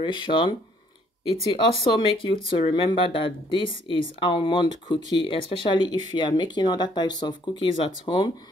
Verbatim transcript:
It will also make you to remember that this is almond cookie, especially if you are making other types of cookies at home.